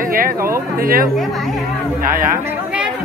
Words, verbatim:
Ghé cậu Út tí xíu. Dạ dạ.